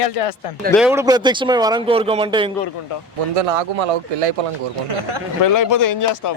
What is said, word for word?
దేవుడు ప్రత్యక్షమై వరం కోరుకోమంటే ఏం కోరుకుంటావు? ముందు నాకు మా లవ్ పెళ్ళి అయిపోవాలని కోరుకుంటాను. పెళ్ళి అయిపోతే ఏం చేస్తావు?